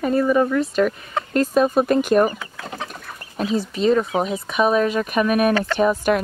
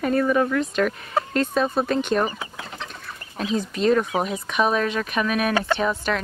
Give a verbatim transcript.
Tiny little rooster. He's so flippin' cute. And he's beautiful. His colors are coming in. His tail's starting